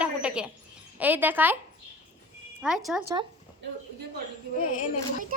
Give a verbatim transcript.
ঠাকুরটাকে। এই দেখায়, ভাই চল চল।